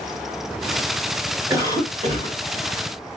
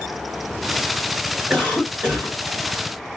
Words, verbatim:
(no speech)